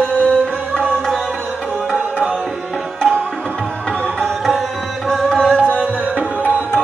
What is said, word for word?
(no speech)